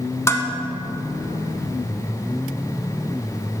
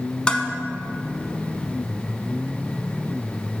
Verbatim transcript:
(no speech)